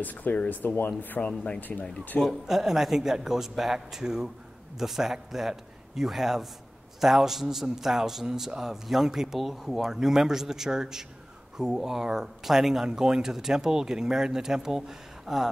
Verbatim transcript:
as clear as the one from nineteen ninety-two. Well, and I think that goes back to the fact that you have thousands and thousands of young people who are new members of the church, who are planning on going to the temple, getting married in the temple. Uh,